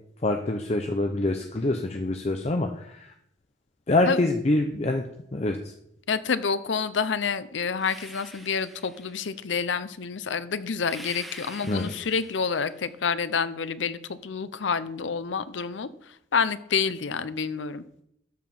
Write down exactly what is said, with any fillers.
farklı bir süreç olabilir. Sıkılıyorsun çünkü bir süre sonra ama herkes bir yani evet. Ya tabii o konuda hani e, herkesin aslında bir arada toplu bir şekilde eğlenmesi bilmesi arada güzel gerekiyor. Ama bunu Evet. sürekli olarak tekrar eden böyle belli topluluk halinde olma durumu benlik değildi yani bilmiyorum.